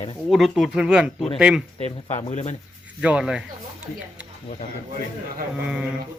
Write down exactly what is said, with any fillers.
โอ้ดูตูดเพื่อนๆตูดเต็มเต็มฝ่ามือเลยมั้ยยอดเลย